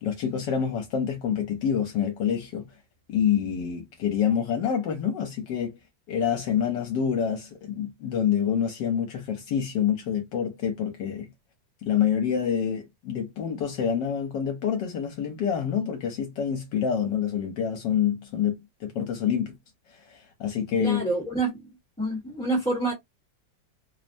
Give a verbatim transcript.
los chicos éramos bastante competitivos en el colegio y queríamos ganar, pues, ¿no? Así que eran semanas duras eh, donde uno hacía mucho ejercicio, mucho deporte, porque la mayoría de, de puntos se ganaban con deportes en las Olimpiadas, ¿no? Porque así está inspirado, ¿no? Las Olimpiadas son, son de- deportes olímpicos. Así que Claro, una, un- una forma